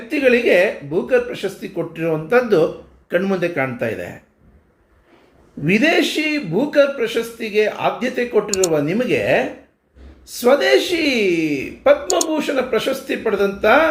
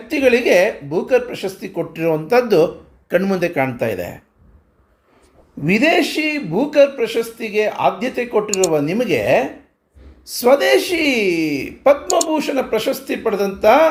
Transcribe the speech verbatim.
ವ್ಯಕ್ತಿಗಳಿಗೆ ಬೂಕರ್ ಪ್ರಶಸ್ತಿ ಕೊಟ್ಟಿರುವಂಥದ್ದು ಕಣ್ಮುಂದೆ ಕಾಣ್ತಾ ಇದೆ. ವಿದೇಶಿ ಬೂಕರ್ ಪ್ರಶಸ್ತಿಗೆ ಆದ್ಯತೆ ಕೊಟ್ಟಿರುವ ನಿಮಗೆ ಸ್ವದೇಶಿ ಪದ್ಮಭೂಷಣ ಪ್ರಶಸ್ತಿ ಪಡೆದಂಥ